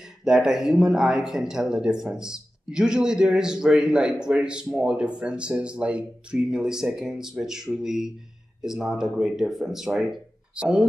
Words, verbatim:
that a human eye can tell the difference. Usually there is very like very small differences, like three milliseconds, which really is not a great difference, right? So only